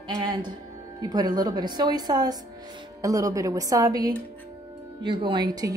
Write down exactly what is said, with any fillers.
and you put a little bit of soy sauce, a little bit of wasabi. You're going to